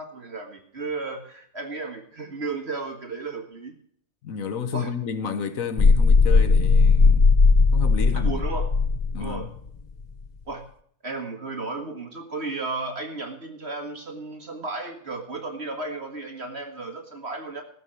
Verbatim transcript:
nên là mình cứ, ơ em nghĩ là mình cứ nương theo cái đấy là hợp lý. Nhiều lúc xung Uầy! quanh mình mọi người chơi mình không đi chơi thì không hợp lý Lại lắm. buồn, đúng không? Đúng Đúng rồi. rồi. Uầy, em hơi đói bụng một chút, có gì, ờ, anh nhắn tin cho em sân sân bãi, kiểu, cuối tuần đi đá banh có gì anh nhắn em giờ giấc sân bãi luôn nhá.